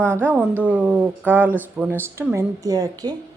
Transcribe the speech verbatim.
ಆವಾಗ ಒಂದು ಕಾಲು ಸ್ಪೂನಷ್ಟು ಮೆಂತ್ಯ ಹಾಕಿ